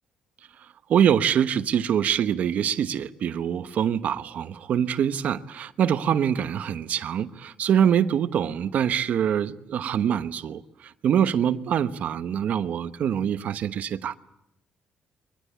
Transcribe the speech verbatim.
我有时只记住诗里的一个细节，比如风把黄昏吹散，那种画面感很强。虽然没读懂，但是呃很满足。有没有什么办法能让我更容易发现这些打